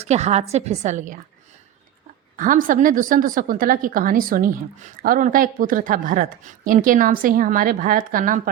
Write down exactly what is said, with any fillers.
उसके हाथ से फिसल गया। हम सबने दुष्यंत और शकुंतला की कहानी सुनी है और उनका एक पुत्र था भरत। इनके नाम से ही हमारे भारत का नाम